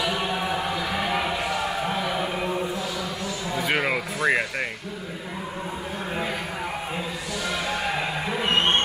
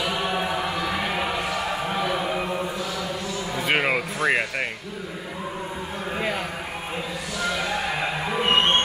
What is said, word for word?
Mizuno three, I think.